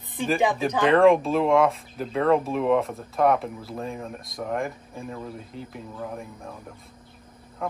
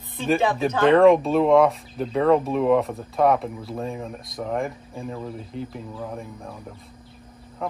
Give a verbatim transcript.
seeped the, out the, the top. barrel blew off. The barrel blew off at the top and was laying on its side, and there was a heaping, rotting mound of copper.